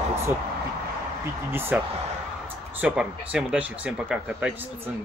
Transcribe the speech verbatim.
двухсот пятидесятка. Все, парни, всем удачи, всем пока, катайтесь, пацаны.